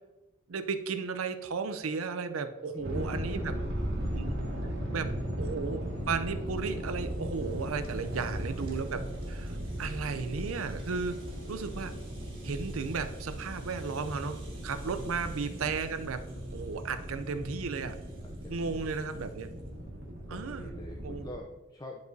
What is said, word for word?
ได้ไปกินอะไรท้องเสียอะไรแบบ โอ้โฮ อันนี้แบบ อื้อฮือ แบบ โอ้โฮ ปานิปุริ อะไร โอ้โฮ อะไรแต่ละอย่างเนี่ยดูแล้วแบบ อะไรเนี่ย คือรู้สึกว่า เห็นถึงแบบสภาพแวดล้อมอะเนาะ ขับรถมาบีบแตรกันแบบ โอ้โฮ อัดกันเต็มที่เลยอะ อัดกันงงเลยนะครับแบบเนี้ย เออ โอเคเลย งง คุณก็ชอบ